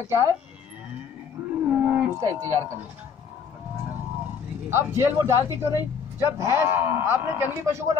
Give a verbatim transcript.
क्या है उसका इंतजार करना। अब जेल वो डालती क्यों नहीं? जब भैंस आपने जंगली पशु को